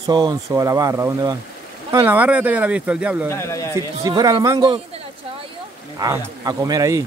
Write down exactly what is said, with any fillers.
Sonso, a la barra, ¿dónde va? No, en la barra ya te había visto el diablo. Si, si fuera al mango, ah, a comer ahí.